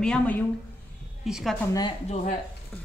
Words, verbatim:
मियाँ मयूं इसका थंबनेल जो है